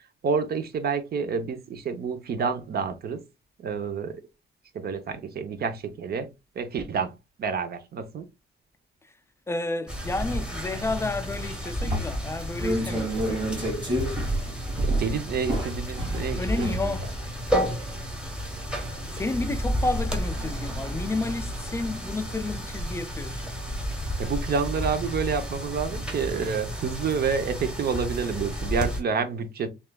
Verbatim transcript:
Orada, işte, belki, eee, biz, işte, bu fidan dağıtırız. Eee, işte, böyle, sanki şey, nikâh şekeri ve fidan beraber. Nasıl? Eee, yani, Zehra da eğer böyle istiyorsa güzel. Eğer böyle istemiyorsa da Benim, eee, istediğimiz, eee Önemi yok. Senin bir de çok fazla kırmızı çizgin var. Minimalistsin, bunu kırmızı çizgi yapıyorsun. E, bu planları abi böyle yapmamız lazım ki, eee, hızlı ve efektif olabilelim. Yoksa diğer türlü hem bütçe